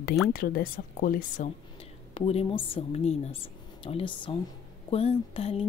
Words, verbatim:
dentro dessa coleção Pura Emoção, meninas. Olha só quanta